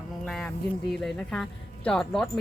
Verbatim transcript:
โรงแรมยินดีเลยนะคะจอดรถ